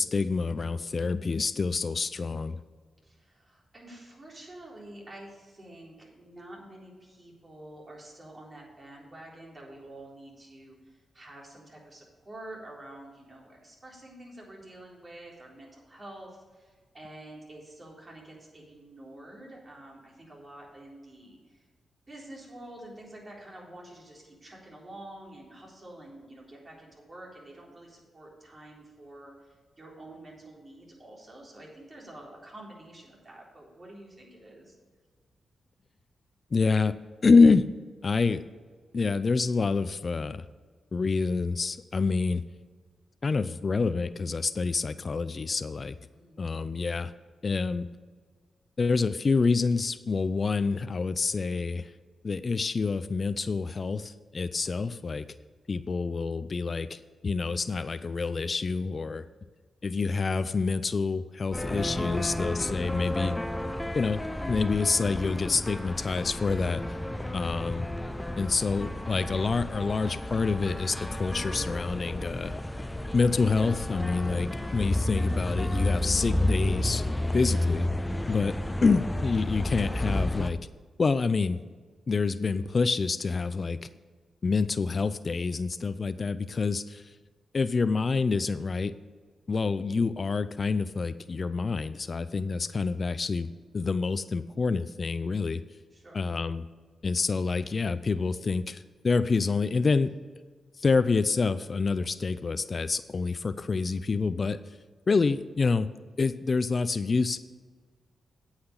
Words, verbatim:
stigma around therapy is still so strong. Yeah. I yeah, there's a lot of uh reasons. I mean, kind of relevant because I study psychology. So like, um, yeah. Um, there's a few reasons. Well, one, I would say the issue of mental health itself, like people will be like, you know, it's not like a real issue, or if you have mental health issues, they'll say maybe, you know, maybe it's like you'll get stigmatized for that. Um, and so like a lar a large part of it is the culture surrounding uh mental health. I mean, like when you think about it, you have sick days physically, but you, you can't have like, well, I mean, there's been pushes to have like mental health days and stuff like that because if your mind isn't right, well, you are kind of like your mind. So I think that's kind of actually the most important thing, really. Um, and so, like, yeah, people think therapy is only, and then therapy itself, another stigma is that it's only for crazy people. But really, you know, it, there's lots of use